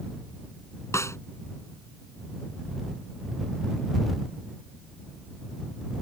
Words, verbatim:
(no speech)